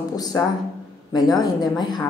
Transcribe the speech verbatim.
pulsar melhor ainda, é mais rápido.